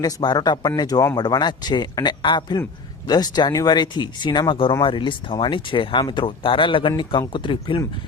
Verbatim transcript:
બારોટ આપણને જોવા મળવાના જ છે અને આ ફિલ્મ દસ જાન્યુઆરીથી સિનેમાઘરોમાં રિલીઝ થવાની છે। હા મિત્રો, તારા લગનની કંકોત્રી ફિલ્મ